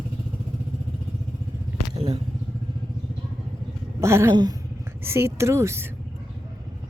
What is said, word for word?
Ano? Parang citrus.